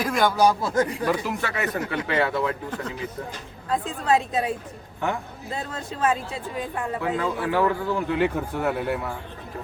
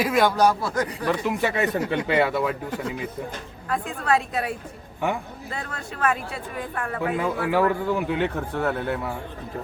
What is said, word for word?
बरं तुमचा काय संकल्प आहे आता वाढदिवसानिमित्त? अशीच वारी करायची, हा दरवर्षी वारीच्याच वेळेस आला पाहिजे. नवरात्र म्हणतो लय खर्च झालेला आहे मा